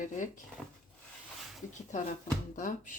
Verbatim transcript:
iki tarafında